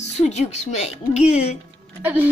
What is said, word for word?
Sucuk smack good.